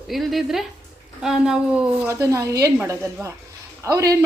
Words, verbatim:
ಇಲ್ಲದಿದ್ದರೆ ನಾವು ಅದನ್ನು ಏನು ಮಾಡೋದಲ್ವಾ ಅವ್ರೇನು